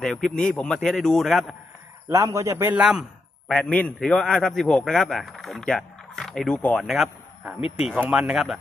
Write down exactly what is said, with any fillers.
แต่คลิปนี้ผมมาเทสให้ดูนะครับลำก็จะเป็นลำแปดมิลหรือว่า อาร์ ทับสิบหกนะครับอ่ะผมจะให้ดูก่อนนะครับมิติของมันนะครับ